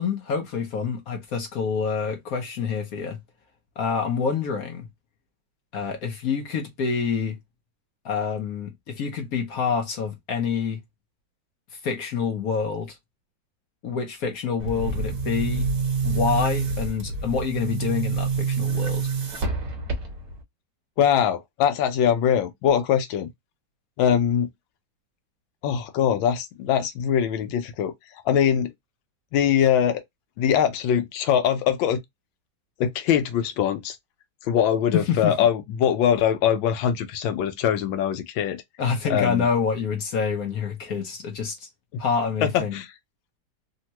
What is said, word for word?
hopefully fun, hypothetical uh, question here for you. Uh, I'm wondering uh, if you could be um, if you could be part of any fictional world, which fictional world would it be? Why? And and what are you going to be doing in that fictional world? Wow, that's actually unreal. What a question. Um, oh God, that's that's really really difficult. I mean, the uh, the absolute char I've I've got a, the kid response for what I would have uh, I what world I, I one hundred percent would have chosen when I was a kid. I think I Um, know what you would say when you're a kid. It just part of me think,